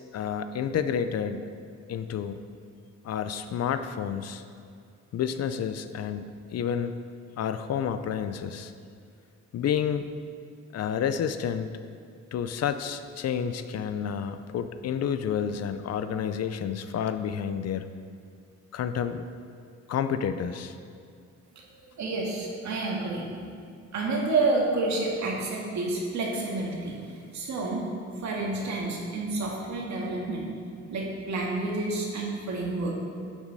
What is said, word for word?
uh, integrated into our smartphones, businesses, and even our home appliances. Being uh, resistant to such change can uh, put individuals and organizations far behind their contem- competitors. Yes, I agree. Another crucial aspect is flexibility. So, for instance, in software development, like languages and framework,